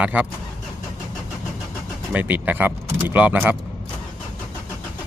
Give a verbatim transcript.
ครับไม่ติดนะครับอีกรอบนะครับ